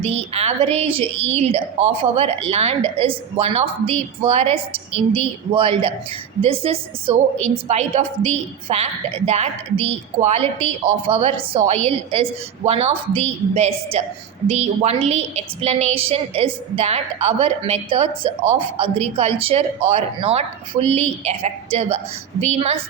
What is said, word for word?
The average yield of our land is one of the poorest in the world. This is so in spite of the fact that the quality of our soil is one of the best. The only explanation is that our methods of agriculture are not fully effective. We must